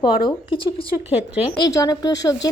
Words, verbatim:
পরও কিছু কিছু ক্ষেত্রে এই জনপ্রিয় সবজি